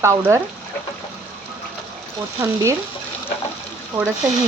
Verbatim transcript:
powder, कोथिंबीर, थोडंसं हिंग